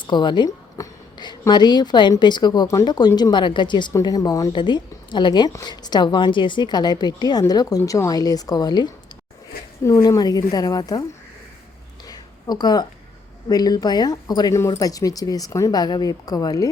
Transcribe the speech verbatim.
చేసుకోవాలి. మరీ ఫైన్ పేస్ట్గా కాకుండా కొంచెం బరగ్గా చేసుకుంటేనే బాగుంటుంది. అలాగే స్టవ్ ఆన్ చేసి కళాయి పెట్టి అందులో కొంచెం ఆయిల్ వేసుకోవాలి. నూనె మరిగిన తర్వాత ఒక వెల్లుల్లిపాయ, ఒక రెండు మూడు పచ్చిమిర్చి వేసుకొని బాగా వేపుకోవాలి.